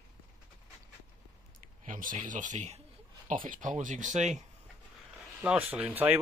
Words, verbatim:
Helm seat is off the off its pole, as you can see. Large saloon table.